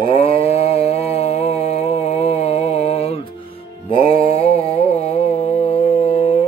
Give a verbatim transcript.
Mold, mold.